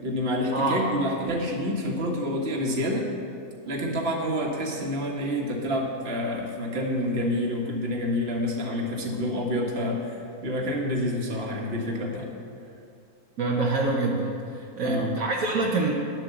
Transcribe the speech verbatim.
لان مع الاحتكاك ومع احتكاك شديد في الكره تبقى بطيئه بزياده، لكن طبعا هو تحس ان هو ايه انت بتلعب في مكان جميل وكل الدنيا جميله والناس اللي حواليك لابسين كلهم ابيض، فبيبقى مكان لذيذ بصراحه. يعني دي الفكره بتاعتي. ده ده حلو جدا. آه، اه عايز اقول لك ان